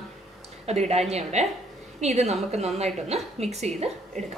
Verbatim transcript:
അത് ഇടാഞ്ഞ അവിടെ. ഇനി ഇത് നമുക്ക് നന്നായിട്ടൊന്ന് മിക്സ് ചെയ്ത് എടുക്കാം.